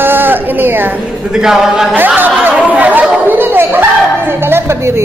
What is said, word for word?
Uh, ini ya. Ayo berdiri deh, kalian berdiri, kalian berdiri.